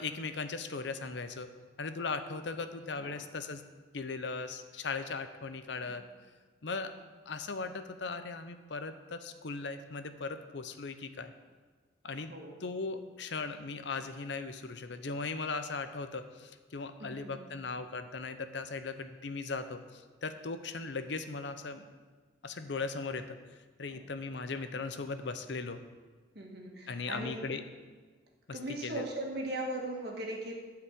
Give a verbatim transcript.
एकमेकांच्या स्टोऱ्या सांगायचो. अरे तुला आठवतं का तू त्यावेळेस तसंच केलेलंस, शाळेच्या आठवणी काढत. मग असं वाटत होतं अरे आम्ही परत त्या स्कूल लाईफमध्ये परत पोहोचलोय की काय? आणि हो. तो क्षण मी आजही नाही विसरू शकत. जेव्हाही मला असं आठवतं किंवा हं, हं. अलिबागचं नाव काढतं नाही तर त्या साईडला कधी मी जातो, तर तो क्षण लगेच मला असं असं डोळ्यासमोर येतं. अरे इथं मी माझ्या मित्रांसोबत बसलेलो हं, हं. आणि आम्ही आणि इकडे मस्ती तुम्ही केल्या. सोशल मीडियावरून वगैरे की